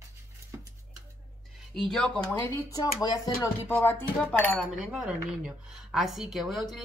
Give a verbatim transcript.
Y yo, como os he dicho, voy a hacerlo tipo batido para la merienda de los niños. Así que voy a utilizar